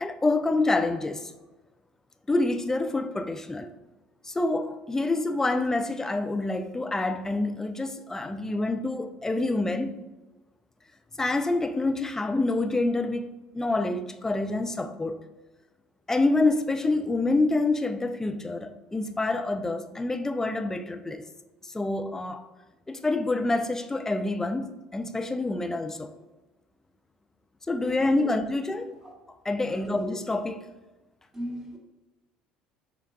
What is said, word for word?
and overcome challenges to reach their full potential. So here is one message I would like to add and uh, just uh, given to every woman. Science and technology have no gender with knowledge, courage, and support. Anyone, especially women, can shape the future, inspire others, and make the world a better place. So uh, it's very good message to everyone, and especially women also. So, do you have any conclusion at the end of this topic?